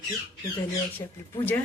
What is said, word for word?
इथं आपली पूजा